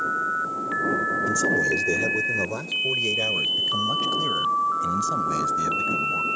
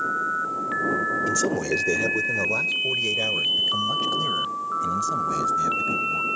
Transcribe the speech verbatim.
In some ways, they have within the last forty-eight hours become much clearer, and in some ways they have become more